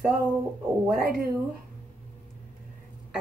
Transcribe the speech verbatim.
So what I do, I